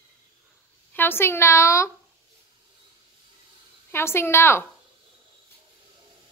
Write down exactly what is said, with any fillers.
Heo sinh đâu? Heo sinh đâu?